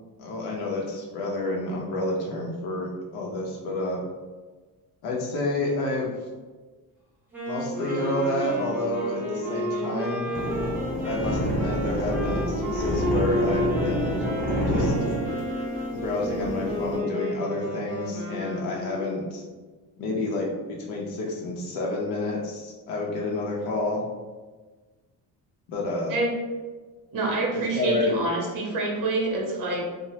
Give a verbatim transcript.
Oh, I know that's rather an umbrella term for all this, but uh, I'd say I've mostly hit all that, although at the same time, I must admit there have been instances where I've been just browsing on my phone doing other things, and I haven't maybe like between six and seven minutes, I would get another call. But uh, as far